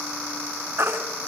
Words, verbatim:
(no speech)